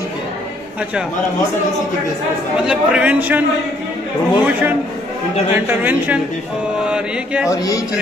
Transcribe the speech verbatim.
अच्छा, हमारा मॉडल इसी के बेस पे, मतलब प्रिवेंशन, प्रमोशन, इंटरवेंशन, और ये क्या है? और यही